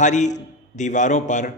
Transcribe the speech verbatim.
हरी दीवारों पर